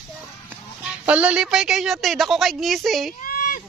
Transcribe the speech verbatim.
Hala, lipay kay siya, te. Dako kay ngisi.